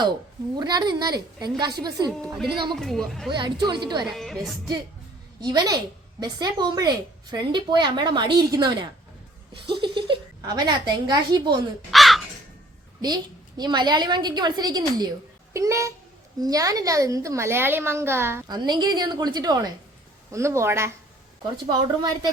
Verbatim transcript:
നൂറിനാട് നിന്നാലേ തെങ്കാശി ബസ് കിട്ടും. അതിന് നമുക്ക് പോവാം, പോയി അടിച്ചു പൊളിച്ചിട്ട് വരാം. ബെസ്റ്റ്. ഇവനെ ബസ്സേ പോകുമ്പോഴേ ഫ്രണ്ടിൽ പോയി അമ്മയുടെ മടി ഇരിക്കുന്നവനാ. അവനാ തെങ്കാശി പോന്ന്. ഡീ, നീ മലയാളി മങ്കയ്ക്ക് മത്സരിക്കുന്നില്ലയോ? പിന്നെ ഞാനില്ലാതെ എന്ത് മലയാളി മങ്ക. അന്നെങ്കിലും നീ ഒന്ന് കുളിച്ചിട്ട് പോണേ. ഒന്ന് പോടാ. കുറച്ച് പൗഡറുമാരി